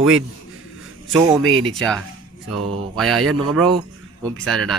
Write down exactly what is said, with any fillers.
with. So umiinit siya. So kaya yun mga bro, umpisa na natin.